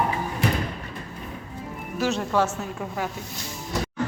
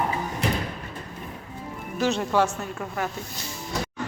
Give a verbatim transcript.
Дуже класненько грати.